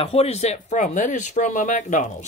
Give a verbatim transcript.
What is that from? That is from a McDonald's.